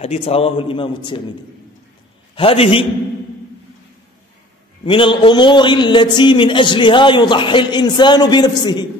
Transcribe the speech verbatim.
حديث رواه الإمام الترمذي. هذه من الأمور التي من أجلها يضحي الإنسان بنفسه.